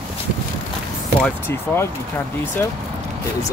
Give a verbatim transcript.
five T five, you can do so. It is